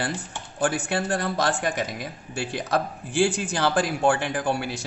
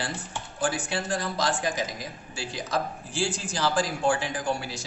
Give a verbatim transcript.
और इसके अंदर हम पास क्या करेंगे, देखिए अब ये चीज़ यहाँ पर इंपॉर्टेंट है कॉम्बिनेशन